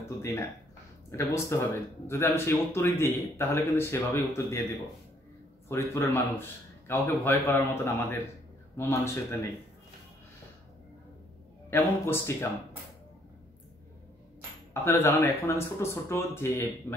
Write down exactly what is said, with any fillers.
উত্তর দিই না, এটা বুঝতে হবে। যদি আমি সেই উত্তরই দিই তাহলে কিন্তু সেভাবেই উত্তর দিয়ে দেব। ফরিদপুরের মানুষ, কাউকে ভয় করার মতন আমাদের মন মানসিকতা নেই। এমন কোষ্টিকাম আপনারা জানেন, এখন আমি ছোট ছোট যে